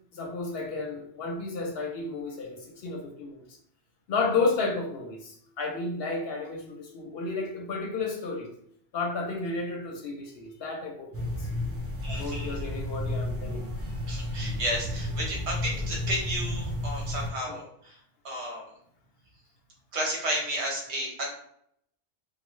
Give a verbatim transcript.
Suppose like an One Piece has nineteen movies, I guess sixteen or fifteen movies. Not those type of movies. I mean like anime studios who only like a particular story, not nothing related to T V series. That type of movies. I hope you're getting what I'm telling. Yes, but you- uh, can can you um somehow um classify me as a an